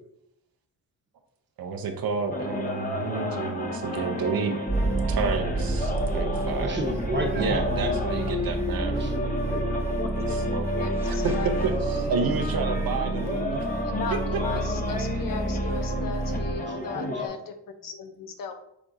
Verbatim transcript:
What's it called? Again, delete times like five. That shit was right now. Yeah, that's how you get that match. And you was trying to buy them. Plus S P X, U S thirty, all that, they're different and still.